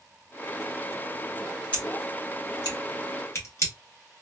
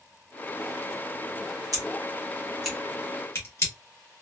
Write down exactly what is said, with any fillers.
(no speech)